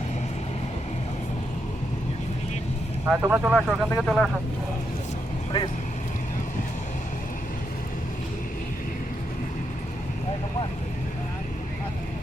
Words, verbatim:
হ্যাঁ তোমরা চলে আসো, ওখান থেকে চলে আসো প্লিজ।